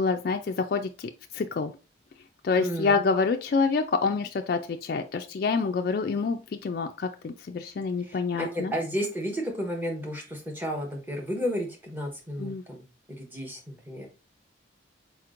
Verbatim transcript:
знаете, заходите в цикл. То есть я М. говорю человеку, а он мне что-то отвечает. То, что я ему говорю, ему, видимо, как-то совершенно А нет, непонятно. а здесь-то видите такой момент был, что сначала, например, вы говорите пятнадцать минут М. там или десять, например.